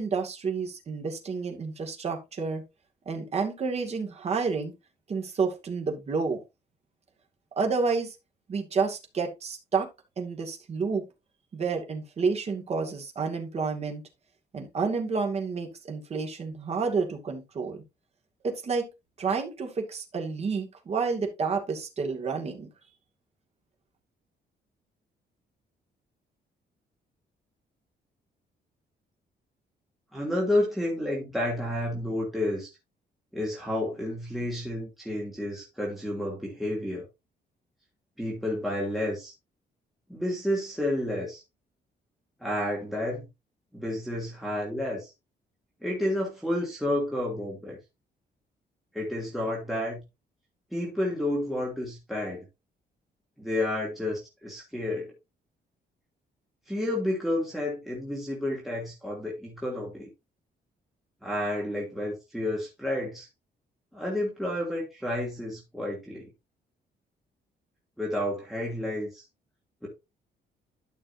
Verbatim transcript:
Industries investing in infrastructure and encouraging hiring can soften the blow. Otherwise, we just get stuck in this loop where inflation causes unemployment and unemployment makes inflation harder to control. It's like trying to fix a leak while the tap is still running. Another thing like that I have noticed is how inflation changes consumer behavior. People buy less, business sell less, and then business hire less. It is a full circle movement. It is not that people don't want to spend, they are just scared. Fear becomes an invisible tax on the economy, and like when fear spreads, unemployment rises quietly without headlines,